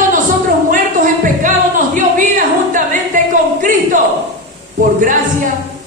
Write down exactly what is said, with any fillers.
nosotros muertos en pecado, nos dio vida juntamente con Cristo. Por gracia